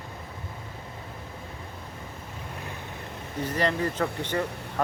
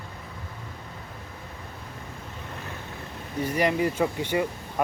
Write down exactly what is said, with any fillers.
İzleyen birçok kişi